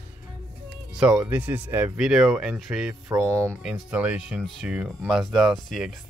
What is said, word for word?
So this is a video entry from installation to Mazda C X